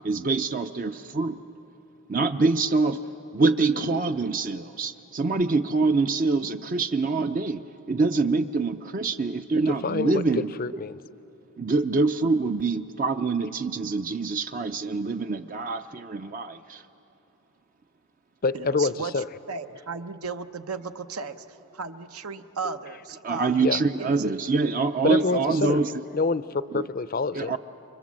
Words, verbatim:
is based off their fruit, not based off what they call themselves. Somebody can call themselves a Christian all day. It doesn't make them a Christian if they're not living. Define what good fruit means. Good, good fruit would be following the teachings of Jesus Christ and living a God-fearing life. But everyone's what you say, how you deal with the biblical text, how you treat others, uh, how you yeah. treat others. Yeah, all, all, all those. No one perfectly follows it.